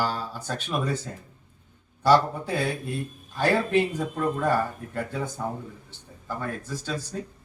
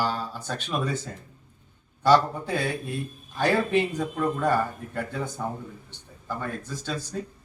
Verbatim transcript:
ఆ సెక్షన్ వదిలేసేయండి. కాకపోతే ఈ హైయర్ బీయింగ్స్ ఎప్పుడూ కూడా ఈ గజ్జల సౌండ్ వినిపిస్తాయి. తమ ఎగ్జిస్టెన్స్ని